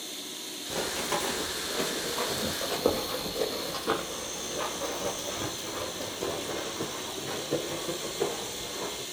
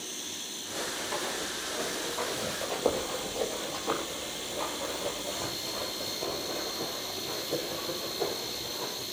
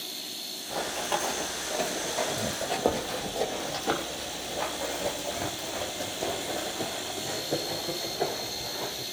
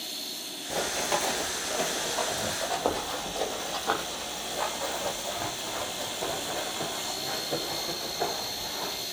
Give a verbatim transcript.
(no speech)